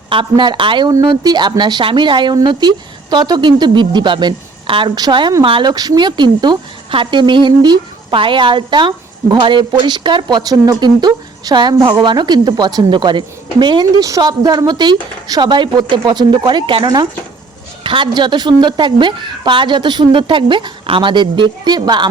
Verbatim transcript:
আপনার আয় উন্নতি, আপনার স্বামীর আয় উন্নতি তত কিন্তু বৃদ্ধি পাবেন। আর স্বয়ং মা লক্ষ্মীও কিন্তু হাতে মেহেন্দি, পায়ে আলতা, ঘরে পরিষ্কার পছন্দ কিন্তু স্বয়ং ভগবানও কিন্তু পছন্দ করে। মেহেন্দি সব ধর্মতেই সবাই পরতে পছন্দ করে, কেননা হাত যত সুন্দর থাকবে, পা যত সুন্দর থাকবে, আমাদের দেখতে বা